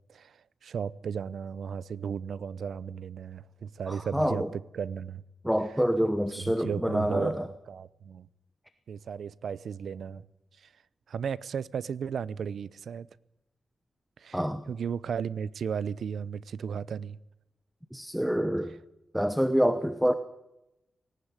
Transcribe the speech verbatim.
Shop पे जाना, वहां से ढूंढना कौन सा रामेन लेना है, फिर सारी हाँ सब्जियां वो पिक करना, प्रॉपर जो उन मिक्सचर सब्जियों को बनाना रहता है। काटना, फिर सारे स्पाइसेस लेना। हमें एक्स्ट्रा स्पाइसेस भी लानी पड़ेगी थी शायद, हाँ क्योंकि वो खाली मिर्ची वाली थी और मिर्ची तो खाता नहीं। Sir, that's why we opted for